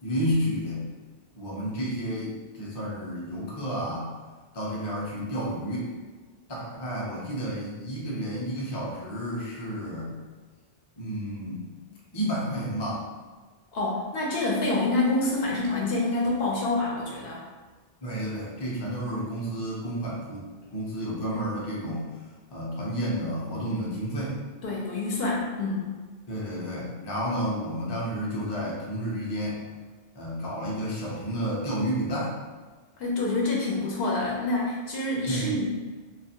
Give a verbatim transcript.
允许我们这些这算是游客啊，到这边儿去钓鱼。大概我记得一个人一个小时是嗯一百块钱吧。哦，那这个费用应该公司百事团建应该都报销吧？我觉得。对对对，这全都是公司公款出，公司有专门儿的这种呃团建的活动的经费。对，有预算，嗯。对对对，然后呢，我们当时就在同事之间，呃，搞了一个小型的钓鱼比赛。哎，我觉得这挺不错的。那其实是，嗯